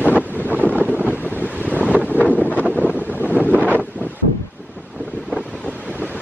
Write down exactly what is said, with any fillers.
(no speech)